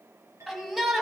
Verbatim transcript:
I'm not